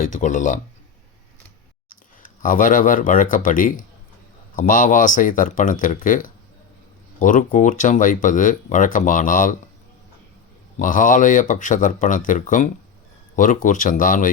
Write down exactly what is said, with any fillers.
வைத்துக் கொள்ளலாம். அவரவர் வழக்கப்படி அமாவாசை தர்ப்பணத்திற்கு ஒரு கூர்ச்சம் வைப்பது வழக்கமானால் மகாலய பக்ஷ தர்ப்பணத்திற்கும் ஒரு கூர்ச்சம்தான் வை